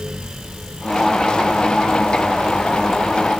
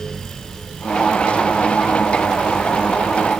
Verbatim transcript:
(no speech)